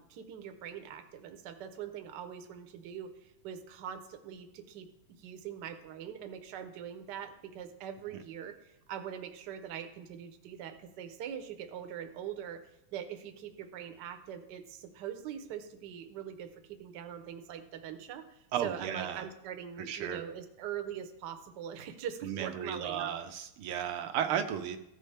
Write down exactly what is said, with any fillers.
keeping your brain active and stuff. That's one thing I always wanted to do, was constantly to keep using my brain and make sure I'm doing that, because every mm. year I want to make sure that I continue to do that, because they say as you get older and older that if you keep your brain active, it's supposedly supposed to be really good for keeping down on things like dementia. Oh, so I'm yeah, like, I'm starting, for you sure. know, as early as possible and just work Memory my way up. loss. Yeah, I, I believe